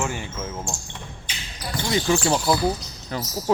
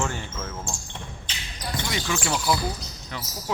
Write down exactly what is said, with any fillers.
버리니까 이거 막 수비 그렇게 막 하고 그냥 꽃볼